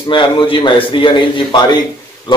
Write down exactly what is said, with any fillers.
इसमें अनु जी मैसरी, अनिल जी पारिक,